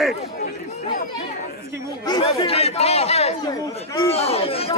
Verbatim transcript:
Eski move. Eski move.